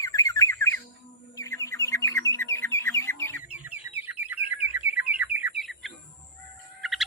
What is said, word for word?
(no speech)